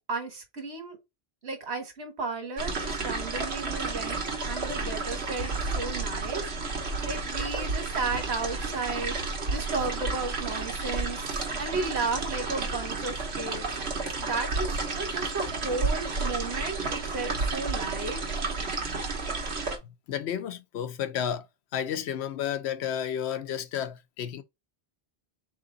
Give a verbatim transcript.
Ice cream, like ice cream parlor, just randomly we went and the weather felt so nice. Like we just sat outside, just talked about nonsense, and we laughed like a bunch of kids. That was, you know, just the whole moment. It felt so light. The day was perfect. Uh, I just remember that uh, you are just uh, taking